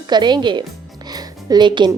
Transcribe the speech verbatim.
करेंगे। लेकिन